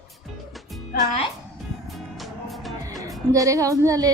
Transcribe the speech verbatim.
काय गरे खाऊन झाले.